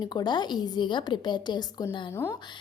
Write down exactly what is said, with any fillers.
కూడా ఈజీగా ప్రిపేర్ చేసుకున్నాను.